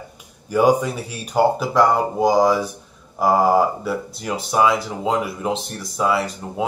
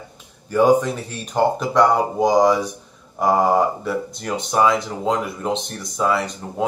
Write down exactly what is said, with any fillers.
The other thing that he talked about was uh, the you know signs and wonders. We don't see the signs and wonders.